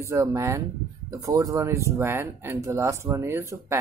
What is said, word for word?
is a man, the fourth one is van, and the last one is pan.